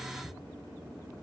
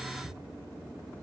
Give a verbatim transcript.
(no speech)